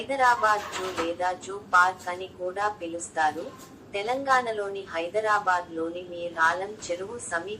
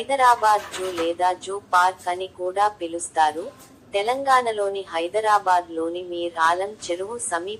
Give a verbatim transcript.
Hyderabad zoo లేదా zoo park అని కూడా పిలుస్తారు. తెలంగాణలోని హైదరాబాద్ లోని మీర్ ఆలం చెరువు సమీప